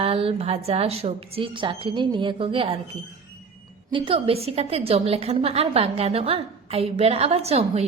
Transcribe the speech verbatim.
ডাল ভাজা সবজি চাটনি निया कोगे आरकी नितो बेसी काते जम लेखान मा आर बांग गानोआ आयुब बेड़ा आबार जम हुई